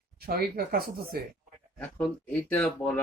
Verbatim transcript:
সঙ্গে কাজ করতেছে এখন এইটা বলা